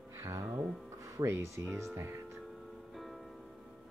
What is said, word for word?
How crazy is that?